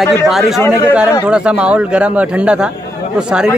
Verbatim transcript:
बारिश होने के कारण थोड़ा सा माहौल गर्म ठंडा था, तो शारीरिक